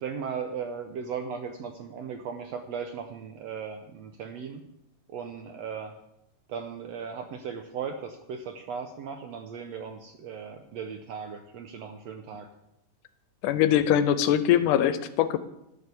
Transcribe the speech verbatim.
denke mal, äh, wir sollten auch jetzt mal zum Ende kommen. Ich habe gleich noch einen, äh, einen Termin und äh, dann äh, hat mich sehr gefreut. Das Quiz hat Spaß gemacht und dann sehen wir uns äh, wieder die Tage. Ich wünsche dir noch einen schönen Tag. Danke dir, kann ich nur zurückgeben. Hat echt Bock gemacht.